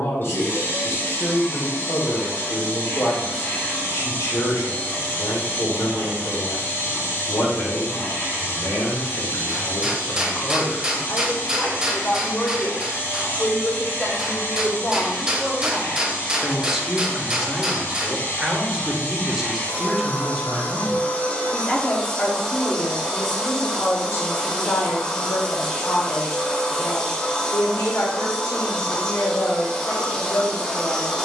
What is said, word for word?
How to do it. Share with others in the practice. She shares it. Right? Full memory of her life. One day, man takes his work from the other. I was excited about your years. Where you look exactly where you're wrong. You're wrong. And excuse my anxiety, but Alan's good news is clear to me as my own. These ethics are peculiar to the group of politicians who desire to convert them to office. We have made our first changes a year ago,